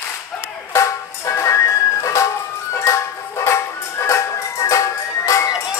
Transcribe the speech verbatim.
(no speech)